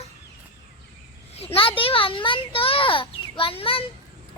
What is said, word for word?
నాది one month one month